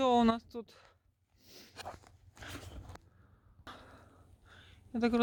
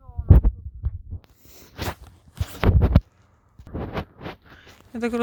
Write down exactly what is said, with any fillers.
Що у нас тут? Я так